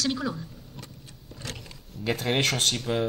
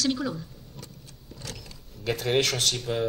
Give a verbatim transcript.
Semicolon. Get relationship